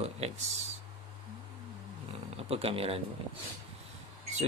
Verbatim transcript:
X. Hmm, apa kamera ni? So